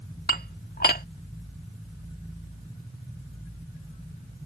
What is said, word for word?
(no speech)